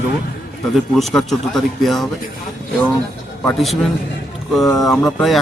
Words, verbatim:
দেবো, তাদের পুরস্কার চোদ্দো তারিখ দেওয়া হবে এবং পার্টিসিপেন্ট আমরা প্রায়